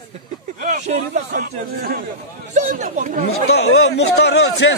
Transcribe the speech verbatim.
Şehri de kaçırdı. Muhtar, o muhtar o sen